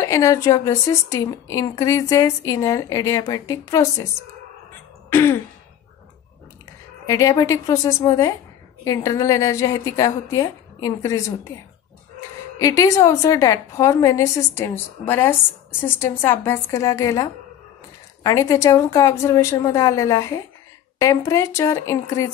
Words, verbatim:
energy of the system increases in an adiabatic process. adiabatic process मध्ये internal energy आहे ती काय होती है, increase होती है. It is observed that for many systems, बऱ्याच सिस्टमचा अभ्यास केला गेला आणि त्याच्यावरून काय ऑब्झर्वेशन मध्ये आलेला आहे, टेम्परेचर इन्क्रीज